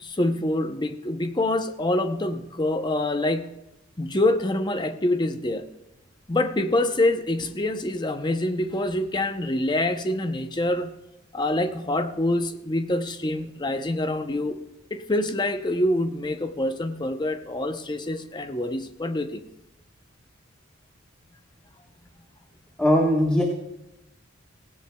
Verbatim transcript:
sulfur bec- because all of the go- uh, like geothermal activities there. But people says experience is amazing because you can relax in a nature, uh, like hot pools with a stream rising around you. It feels like you would make a person forget all stresses and worries. What do you think? Um, yeah,